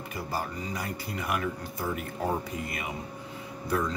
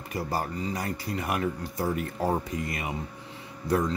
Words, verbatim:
up to about nineteen thirty R P M. They're